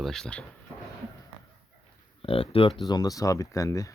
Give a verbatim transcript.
Arkadaşlar. Evet, dört yüz onda sabitlendi.